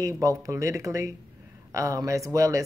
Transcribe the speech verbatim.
both politically um, as well as